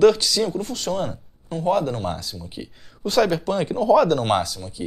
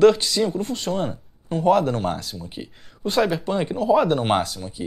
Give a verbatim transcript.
Dirt cinco não funciona, não roda no máximo aqui. O Cyberpunk não roda no máximo aqui.